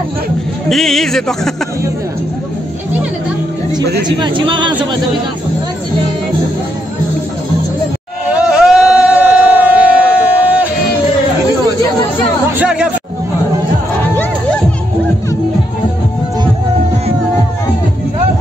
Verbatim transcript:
이 이제 또. 지마 지마 가서 봐 저기가.